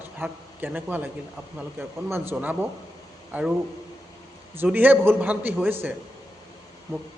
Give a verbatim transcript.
ভাগ কেনেকুৱা লাগিল আপোনালোকে অকণমান জনাব আৰু যদিহে ভুল ভ্ৰান্তি হৈছে মোক